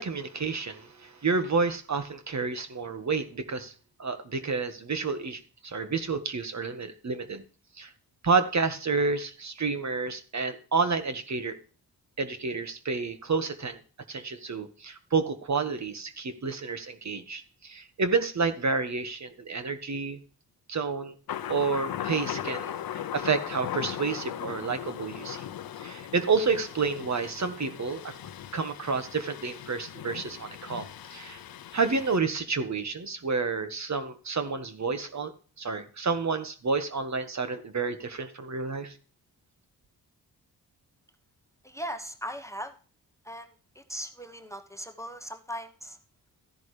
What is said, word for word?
communication, your voice often carries more weight because uh, because visual is- sorry visual cues are limited. Limited. Podcasters, streamers, and online educator educators pay close atten- attention to vocal qualities to keep listeners engaged. Even slight variation in energy, tone, or pace can affect how persuasive or likable you seem. It also explains why some people ac- come across differently in person versus on a call. Have you noticed situations where some someone's voice on sorry, someone's voice online sounded very different from real life? Yes, I have, and it's really noticeable sometimes.